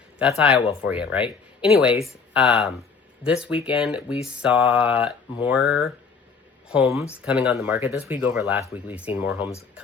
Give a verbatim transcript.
That's Iowa for you, right? Anyways, um, this weekend we saw more homes coming on the market. This week over last week, we've seen more homes